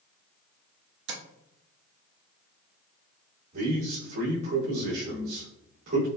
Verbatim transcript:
These three propositions put